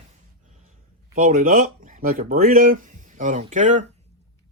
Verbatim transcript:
fold it up, make a burrito. I don't care.